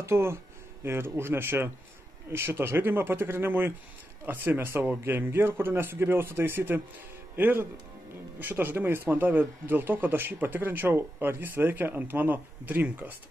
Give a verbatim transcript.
ir užnešė šitą žaidimą patikrinimui, atsiėmė savo Game Gear, kurį nesugebėjau sutaisyti, ir šitą žaidimą jis man davė dėl to, kad aš jį patikrinčiau, ar jis veikia ant mano Dreamcast.